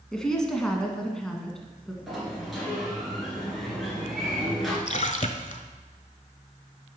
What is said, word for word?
If he is to have it, let him have it. But